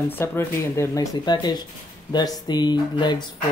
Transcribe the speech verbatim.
and separately, and they're nicely packaged. That's the legs for